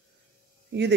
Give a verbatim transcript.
ये